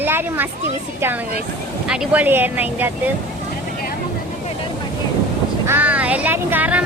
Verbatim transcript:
എല്ലാരും must visit ആണ് guys. അടിപൊളിയായിരുന്നു അതിൻ്റെ അകത്ത്. ആ എല്ലാരും കാരണം